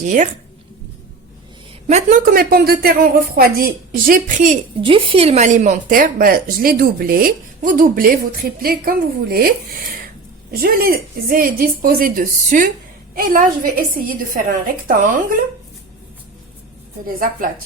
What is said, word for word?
Maintenant que mes pommes de terre ont refroidi, j'ai pris du film alimentaire, ben, je l'ai doublé. Vous doublez, vous triplez comme vous voulez. Je les ai disposés dessus. Et là, je vais essayer de faire un rectangle. Je les aplatis.